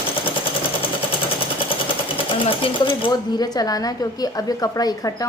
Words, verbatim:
और मशीन को भी बहुत धीरे चलाना है क्योंकि अब ये कपड़ा इकट्ठा